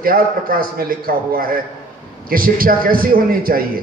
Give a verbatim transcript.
ज्ञान प्रकाश में लिखा हुआ है कि शिक्षा कैसी होनी चाहिए।